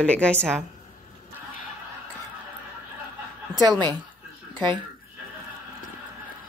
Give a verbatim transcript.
Dali guys ha. Tell me. Okay?